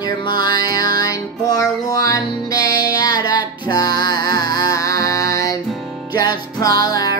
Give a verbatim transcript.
your mind for one day at a time. Just call her